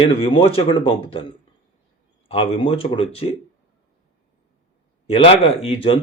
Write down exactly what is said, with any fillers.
నేను విమోచకుడిని పంపుతాను. ఆ విమోచకుడు వచ్చి ఇలాగ ఈ జంతు